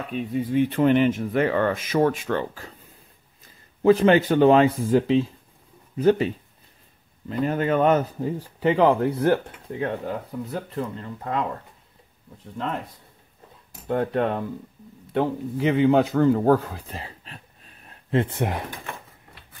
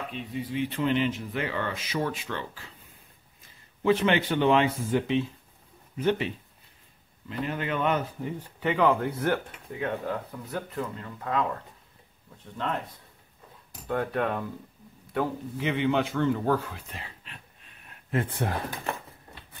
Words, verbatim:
these V-twin engines, they are a short stroke, which makes it a nice zippy, zippy. I mean, yeah, they got a lot of, they just take off, they zip. They got uh, some zip to them, you know, power, which is nice. But um, don't give you much room to work with there. It's uh,